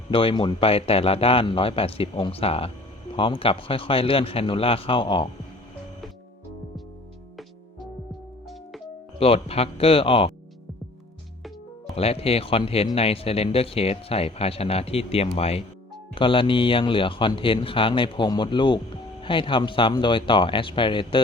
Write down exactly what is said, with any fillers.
โดยหมุนไปแต่ละด้านหนึ่งร้อยแปดสิบองศาพร้อมกับค่อยๆเลื่อนแคนูล่าเข้าออกปลดพักเกอร์ออกและเทคอนเทนต์ใน Cylinder Case ใส่ภาชนะที่เตรียมไว้กรณียังเหลือคอนเทนต์ค้างในโพรงมดลูกให้ทำซ้ำโดยต่อ Aspirator